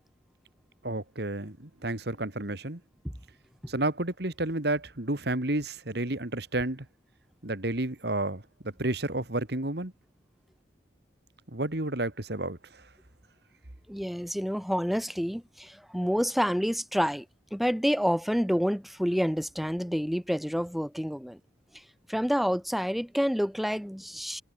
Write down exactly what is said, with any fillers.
Okay, thanks for confirmation. So now, could you please tell me that do families really understand the daily uh, the pressure of working women? What you would like to say about? Yes, you know, honestly, most families try, but they often don't fully understand the daily pressure of working women. From the outside, it can look like